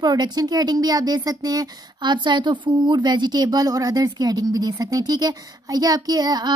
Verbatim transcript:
Production की heading भी आप दे सकते हैं, आप चाहे तो फूड, वेजिटेबल और अदर्स की हेडिंग भी दे सकते हैं। ठीक है, ये आपकी